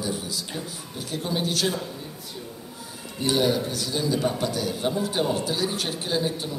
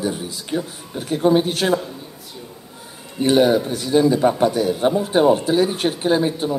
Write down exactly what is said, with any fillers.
del rischio, perché come diceva all'inizio il presidente Pappaterra, molte volte le ricerche le mettono